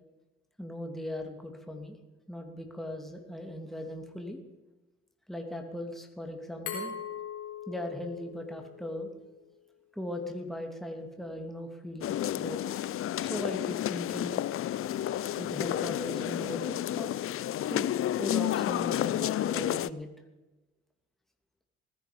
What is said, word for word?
No, they are good for me, not because I enjoy them fully. Like apples, for example, they are healthy, but after two or three bites, I uh, you know feel full. So while eating good health always important, food also matters when we are eating it.